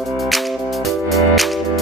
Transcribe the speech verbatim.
(no speech)